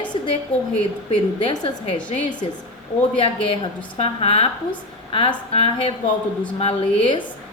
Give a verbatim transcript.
Nesse decorrer do período dessas regências, houve a Guerra dos Farrapos, a, a revolta dos Malês